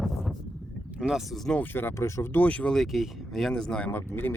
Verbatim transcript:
У нас знову вчора пройшов дощ великий, я не знаю, мабуть, міліметр